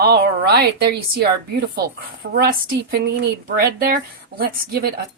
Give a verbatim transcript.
All right, there you see our beautiful crusty panini bread there. Let's give it a